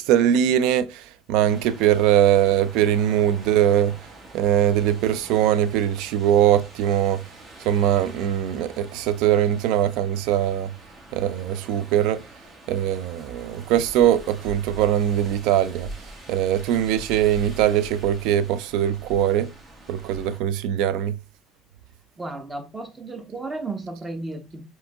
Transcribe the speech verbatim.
stelline, ma anche per, eh, per il mood eh, delle persone, per il cibo ottimo. Insomma, mm, è stata veramente una vacanza eh, super. Eh, questo appunto parlando dell'Italia. Eh, tu invece in Italia c'è qualche posto del cuore, qualcosa da consigliarmi? Guarda, a posto del cuore non saprei dirti